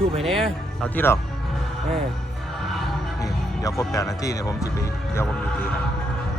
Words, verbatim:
ทูบให้แน่เอาที่เราเออนี่เดี๋ยวครบแปดนาทีเนี่ยผมจะไปเดี๋ยวผมอยู่ที่